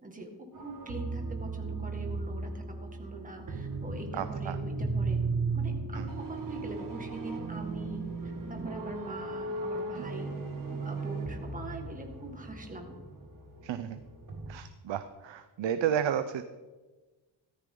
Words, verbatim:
জি, ও খুব ক্লিন থাকতে পছন্দ করে, ওর নোংরা থাকা পছন্দ না। ও এইটা করে, আচ্ছা। ওইটা করে। মানে হুম। আম্মু অবাক হয়ে গেলেন। এবং সেদিন আমি, তারপরে আমার মা, আমার ভাই, আ বোন সবাই মিলে খুব হাসলাম। বাহ! না এটা দেখা যাচ্ছে